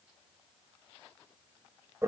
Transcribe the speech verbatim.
(no speech)